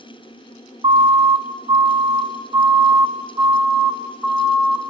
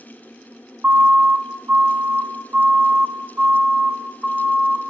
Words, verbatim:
(no speech)